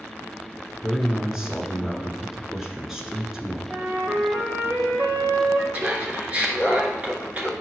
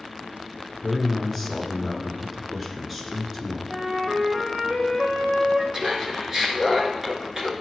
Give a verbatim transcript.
Very nice solving that repeated question straight to